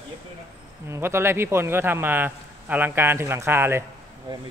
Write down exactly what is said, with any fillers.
เพราะตอนแรกพี่พลก็ทำมาอลังการถึงหลังคาเลย